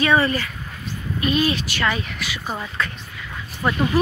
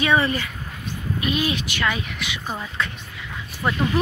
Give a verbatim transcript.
Делали и чай с шоколадкой. Вот, ну,